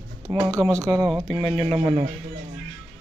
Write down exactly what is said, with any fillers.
Ito mga kamaskara, oh. Tingnan nyo naman, oh.